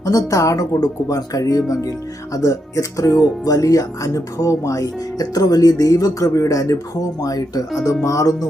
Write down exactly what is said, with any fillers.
ഒന്ന് താണു കൊടുക്കുവാൻ കഴിയുമെങ്കിൽ അത് എത്രയോ വലിയ അനുഭവമായി, എത്ര വലിയ ദൈവകൃപയുടെ അനുഭവമായിട്ട് അത് മാറുന്നു